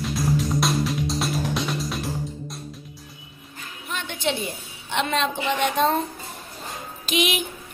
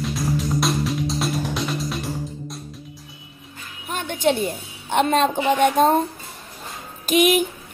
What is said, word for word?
हाँ तो चलिए अब मैं आपको बताता हूँ कि